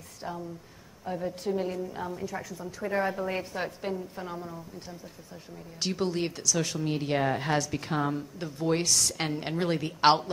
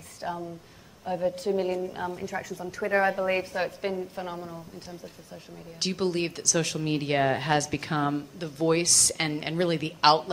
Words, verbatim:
Um, over two million um, interactions on Twitter, I believe, so it's been phenomenal in terms of the social media. Do you believe that social media has become the voice and, and really the outlet